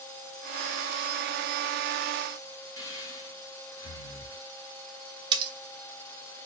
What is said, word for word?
(no speech)